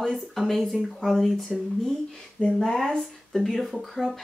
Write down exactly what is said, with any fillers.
Always amazing quality to me. Then last, the beautiful curl